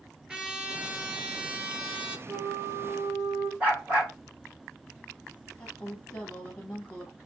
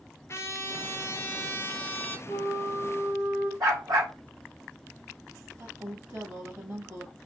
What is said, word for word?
Sta punta, bola, che non porta.